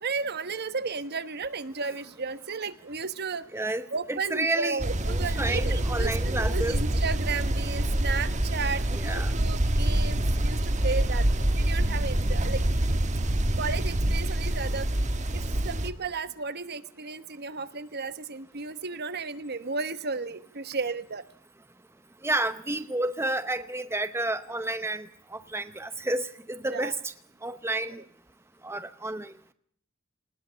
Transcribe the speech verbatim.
But in online also we enjoy, we don't enjoy we should say like we used to Yeah, it's, open it's really uh, open the net fine in and we used online to use classes. Instagram reels, Snapchat, Yeah. YouTube games. We used to play that. We don't have enjoy like college experience on these other. If some people ask what is the experience in your offline classes in P U C, we don't have any memories only to share with that. Yeah, we both uh, agree that uh, online and offline classes is the Yeah. best offline or online.